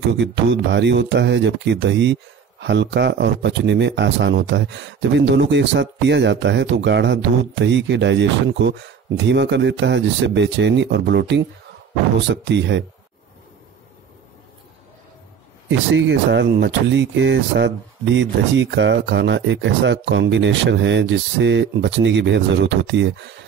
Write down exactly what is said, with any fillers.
क्योंकि दूध भारी होता है जबकि दही हल्का और पचने में आसान होता है। जब इन दोनों को एक साथ पिया जाता है तो गाढ़ा दूध दही के डाइजेशन को धीमा कर देता है, जिससे बेचैनी और ब्लोटिंग हो सकती है। इसी के साथ मछली के साथ भी दही का खाना एक ऐसा कॉम्बिनेशन है जिससे बचने की बेहद ज़रूरत होती है।